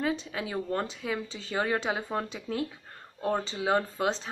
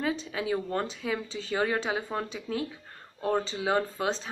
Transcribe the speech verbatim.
it and you want him to hear your telephone technique or to learn firsthand